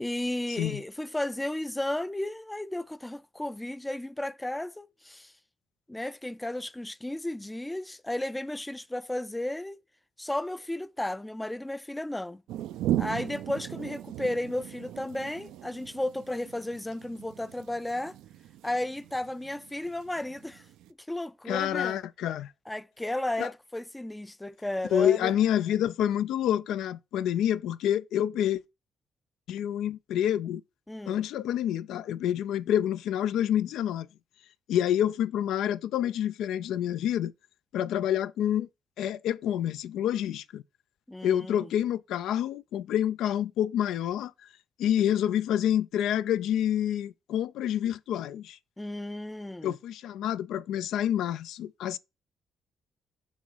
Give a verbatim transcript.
E Sim. fui fazer o exame, aí deu que eu tava com Covid, aí vim para casa, né? Fiquei em casa acho que uns quinze dias. Aí levei meus filhos para fazerem. Só o meu filho tava, meu marido e minha filha não. Aí depois que eu me recuperei, meu filho também, a gente voltou para refazer o exame para me voltar a trabalhar. Aí tava minha filha e meu marido. Que loucura, né? Caraca. Aquela época foi sinistra, cara. Foi, a Olha. minha vida foi muito louca na pandemia, porque eu perdi o emprego Hum, antes da pandemia, tá? Eu perdi meu emprego no final de dois mil e dezenove. E aí eu fui para uma área totalmente diferente da minha vida para trabalhar com é, e-commerce, com logística. Eu hum, troquei meu carro, comprei um carro um pouco maior e resolvi fazer entrega de compras virtuais. Eu hum. fui chamado para começar em março. Assim